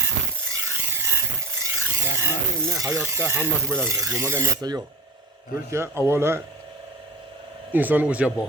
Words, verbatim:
Ne hayatta hammasi bo'ladi. Bo'lmagan narsa yo'q. Chunki avvalo inson o'ziga bog'liq.